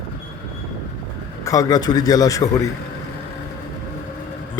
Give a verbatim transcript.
খাগড়াছড়ি জেলা শহরে।